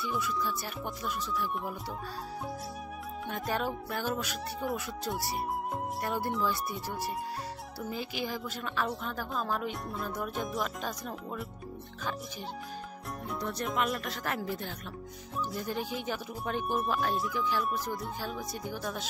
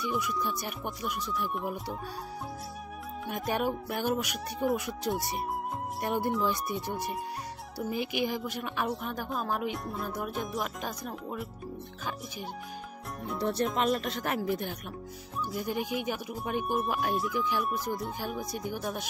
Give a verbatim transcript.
থেকে ওষুধ খাচ্ছে, আর কতটা সুস্থ থাকবে বলো তো? মানে তেরো এগারো বছর থেকে ওর ওষুধ চলছে, তেরো দিন বয়স থেকে চলছে। তো মেয়েকে এইভাবে বসে আর ওখানে দেখো আমার ওই মানে দরজার দুয়ারটা আছে না, ওর দরজার পাল্লাটার সাথে আমি বেঁধে রাখলাম, বেঁধে রেখেই যতটুকু পারি করবো। আর এদিকেও খেয়াল করছি, ওদিকেও খেয়াল করছি, এদিকেও দাদার